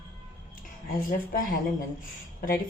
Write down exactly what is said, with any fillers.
has left by Hanneman, ready